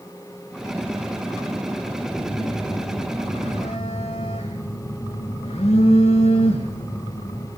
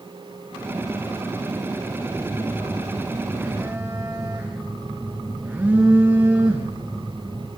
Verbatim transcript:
(no speech)